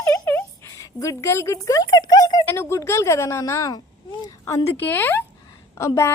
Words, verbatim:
good girl good girl good girl నేను good girl కదా నాన్న, అందుకే బ్యాగ్